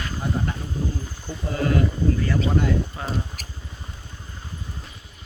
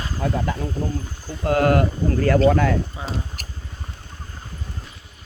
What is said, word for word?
ហើយក៏ដាក់ក្នុងក្នុងខូបអឺអ៊ុំគ្រាវត្តដែរ